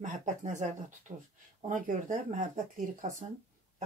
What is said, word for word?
məhəbbət nəzərdə tutur. Ona görə də məhəbbət lirikasının